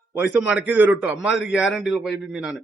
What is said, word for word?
പൈസ മടക്കി തരും കേട്ടോ. അമ്മാതിരി ഗ്യാരണ്ടിയുള്ള പൈപ്പിൽ മീനാണ്.